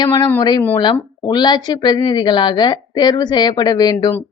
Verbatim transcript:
நியமன முறை மூலம் உள்ளாட்சி பிரதிநிதிகளாக தேர்வு செய்யப்பட வேண்டும்.